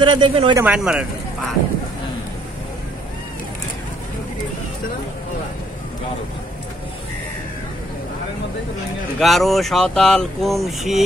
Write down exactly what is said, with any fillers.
আপনারা দেখবেন ওইটা মায়ানমারের পাহাড়। গারো, সাঁওতাল, কুং, শিখ